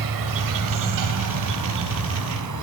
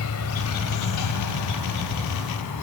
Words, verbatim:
(no speech)